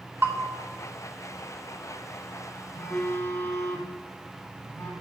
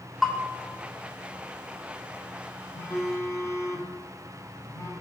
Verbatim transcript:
(no speech)